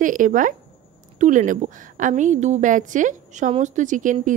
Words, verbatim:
আস্তে এবার তুলে নেব। আমি দু ব্যাচে সমস্ত চিকেন পিস